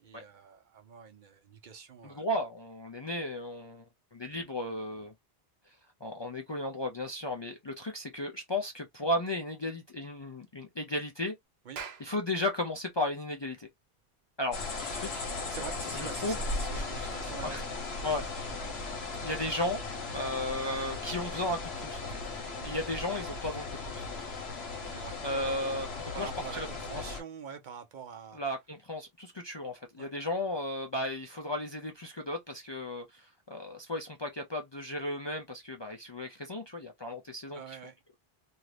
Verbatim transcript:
et Ouais. heu, avoir une, heu, éducation, Nos heu droits, on est né, on on est libre, heu, en en égaux ayant droit, bien sûr, mais le truc, c'est que je pense que pour amener une égalité une une égalité, oui, il faut déjà commencer par une inégalité. Alors, je m'explique, c'est vrai, c'est il ça, faut c'est ouais, ouais, il y a des gens, heu, qui ont besoin d'un coup de pouce. Il y a des gens, ils ont pas besoin de coup de pouce. Heu, donc moi, par je rapport à la partirais de ça. compréhension, ouais, par rapport à La compréhension, tout ce que tu veux, en fait. Il y a ouais, des gens, heu, bah, il faudra les aider plus que d'autres parce que, heu, soit ils sont pas capables de gérer eux-mêmes parce que, bah, X ou Y raison, tu vois? Il y a plein d'antécédents ouais, qui ouais, font ouais. que